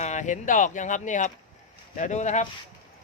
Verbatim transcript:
เห็นดอกยังครับนี่ครับเดี๋ยวดูนะครับ